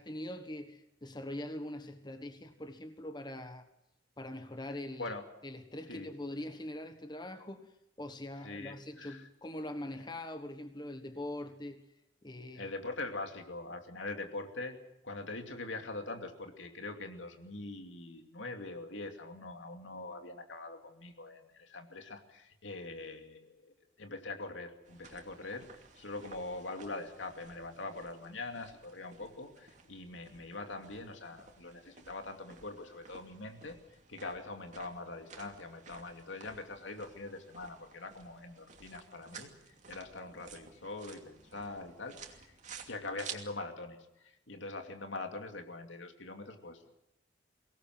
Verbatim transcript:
tenido que desarrollar algunas estrategias, por ejemplo, para, para mejorar el, bueno, el estrés sí. que te podría generar este trabajo, o si ha, sí. lo has hecho, cómo lo has manejado, por ejemplo, el deporte. Eh... El deporte es básico. Al final el deporte, cuando te he dicho que he viajado tanto es porque creo que en dos mil nueve o diez aún no, aún no habían acabado conmigo en, en esa empresa. Eh, Empecé a correr, empecé a correr solo como válvula de escape. Me levantaba por las mañanas, corría un poco y me, me iba tan bien, o sea, lo necesitaba tanto mi cuerpo y sobre todo mi mente, que cada vez aumentaba más la distancia, aumentaba más. Y entonces ya empecé a salir los fines de semana, porque era como endorfinas para mí, era estar un rato yo solo y pensar y tal. Y acabé haciendo maratones. Y entonces haciendo maratones de cuarenta y dos kilómetros, pues